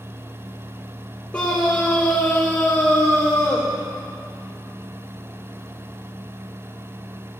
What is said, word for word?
(no speech)